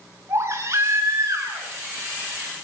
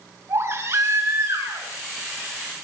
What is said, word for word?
(no speech)